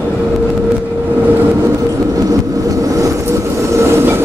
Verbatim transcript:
(no speech)